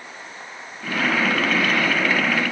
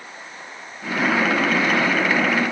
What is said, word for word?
(no speech)